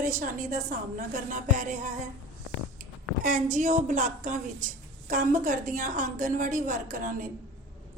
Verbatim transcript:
ਪਰੇਸ਼ਾਨੀ ਦਾ ਸਾਹਮਣਾ ਕਰਨਾ ਪੈ ਰਿਹਾ ਹੈ। ਐਨ ਜੀ ਓ ਬਲਾਕਾਂ ਵਿੱਚ ਕੰਮ ਕਰਦੀਆਂ ਆਂਗਨਵਾੜੀ ਵਰਕਰਾਂ ਨੇ